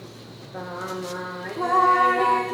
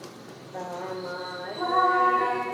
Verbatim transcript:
Bye.